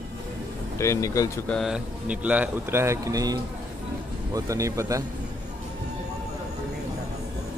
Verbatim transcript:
Train निकल चुका है, निकला है, उतरा है कि नहीं वो तो नहीं पता।